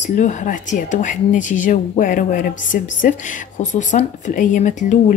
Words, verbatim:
غسلوه راه تيعطي واحد النتيجه واعره واعره بزاف بزاف، خصوصا في الايامات الاولى